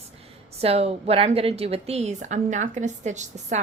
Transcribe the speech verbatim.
So what I'm going to do with these, I'm not going to stitch the side.